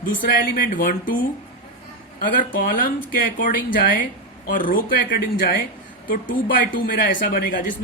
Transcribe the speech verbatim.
दूसरा element one two अगर column के अकॉर्डिंग जाए और रो के अकॉर्डिंग जाए तो टू बाई टू मेरा ऐसा बनेगा जिसमें